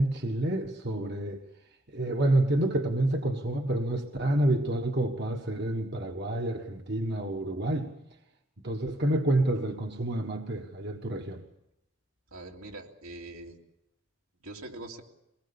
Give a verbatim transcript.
en Chile sobre, eh, bueno, entiendo que también se consume, pero no es tan habitual como pueda ser en Paraguay, Argentina o Uruguay. Entonces, ¿qué me cuentas del consumo de mate allá en tu región? A ver, mira, eh, yo soy de Costa